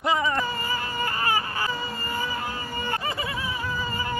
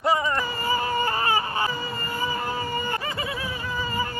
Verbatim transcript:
(no speech)